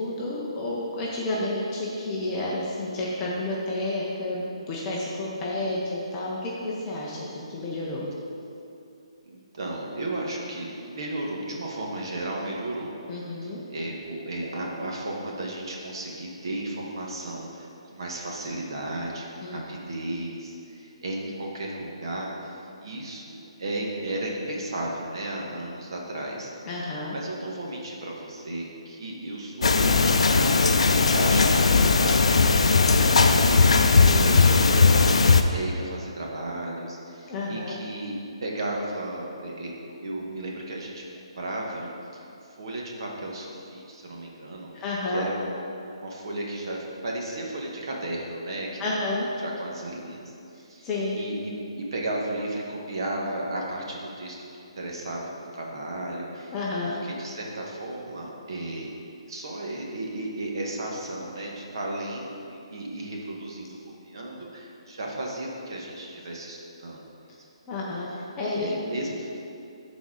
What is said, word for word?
Tudo, ou antigamente que era assim, tinha que ir pra biblioteca, buscar enciclopédia e tal, o que que você acha, assim, que melhorou? Então, eu acho que melhorou, de uma forma geral melhorou. Uhum. Eh, o eh, a a forma da gente conseguir ter informação com mais facilidade, com Uhum. rapidez, eh, em qualquer lugar, isso, eh, era impensável, né, há anos atrás. Aham. Mas eu não vou mentir pra você que eu sou um pouco desligado eh, ia fazer trabalhos, e Aham. que pegava, eh eh, eu me lembro que a gente comprava folha de papel sulfite, se eu não me engano, que era Aham. um uma folha que já parecia folha de caderno, né, que Aham. já com as linhas. Sim. E e e pegava o livro e copiava a parte do texto que interessava para o trabalho, Aham. porque de certa forma, eh, só e e e essa ação, né, de estar lendo e e reproduzindo, copiando, já fazia com que a gente estivesse estudando mesmo. Aham. É, Eh, e mesmo